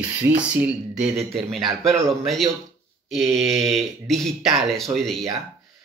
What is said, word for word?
difícil de determinar, pero los medios eh, digitales hoy día